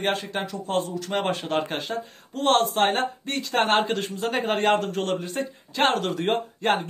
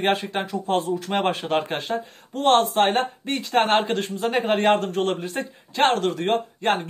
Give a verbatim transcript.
gerçekten çok fazla uçmaya başladı arkadaşlar. Bu vasıtayla bir iki tane arkadaşımıza ne kadar yardımcı olabilirsek kârdır diyor. Yani